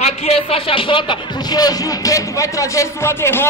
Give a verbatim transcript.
Aqui é faixa bota, porque hoje o preto vai trazer sua derrota.